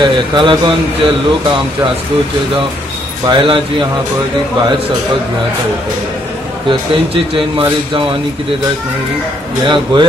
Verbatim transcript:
हेका लागून जे लोक आमचे आसतोचे जावं बायलां जी आहा पळय ती भायर सरपाक भियेता तेंची चेन मारीत जावं आनी कितें जायत म्हणून ह्या गोंया